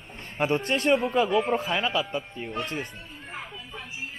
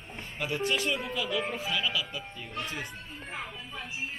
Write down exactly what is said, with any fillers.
まあ、どっちにしろ僕は GoPro 買えなかったっていうオチですね。